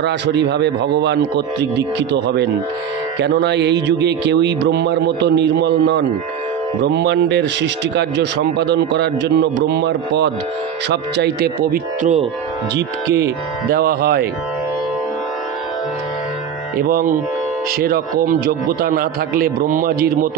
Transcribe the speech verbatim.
সরাসরিভাবে ভগবান কর্তৃক দীক্ষিত হবেন। কেননা এই যুগে কেউই ব্রহ্মার মতো নির্মল নন। ব্রহ্মাণ্ডের সৃষ্টিকার্য সম্পাদন করার জন্য ব্রহ্মার পদ সবচাইতে পবিত্র জীবকে দেওয়া হয় এবং সেরকম যোগ্যতা না থাকলে ব্রহ্মাজির মতো